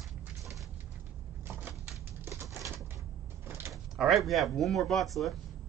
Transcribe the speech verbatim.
All right, we have one more box left.